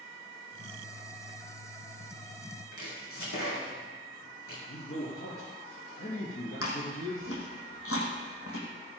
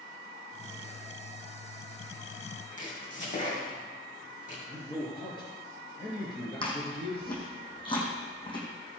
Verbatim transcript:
You grow a heart. Any of you like tortillas?